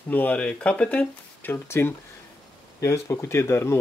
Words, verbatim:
Nu are capete, cel puțin i-am zis pe cutie, dar nu